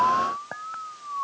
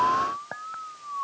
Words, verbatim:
(no speech)